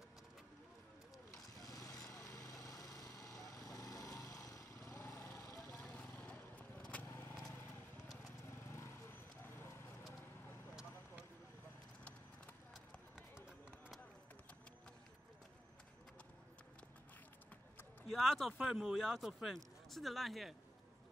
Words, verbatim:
You're out of frame, oh, you're out of frame. See the line here.